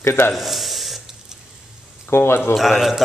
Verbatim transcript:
¿Qué tal? ¿Cómo va todo? Ah,